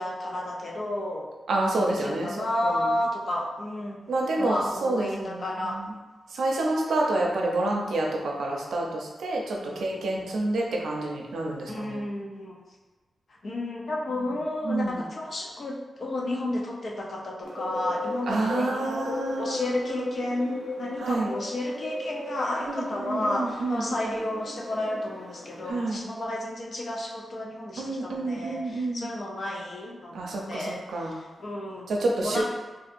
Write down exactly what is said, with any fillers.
からだけど、ああ、そうですよね。そうかなとか、うん。まあでも、まあ、そうですね。だから、最初のスタートはやっぱりボランティアとかからスタートして、ちょっと経験積んでって感じになるんでうすかね。ん。うん、多分、なんかうん。教職を日本で取ってた方とか、今まで英語を教える経験、何かを教あ、はい。える経験がある方うんうんは、まあ、うん採用してもらえると思うんですけど、うん。はい。私の場合全然違う仕事を日本でしてきたうんうんうんので、うん。そういうのないのあ、そっかそっで、か。うん、じゃあちょっとボランしゅ、